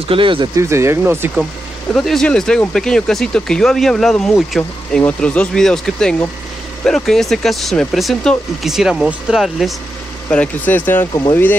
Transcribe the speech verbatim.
Colegas de Tips de Diagnóstico, a continuación les traigo un pequeño casito que yo había hablado mucho en otros dos videos que tengo, pero que en este caso se me presentó y quisiera mostrarles para que ustedes tengan como evidencia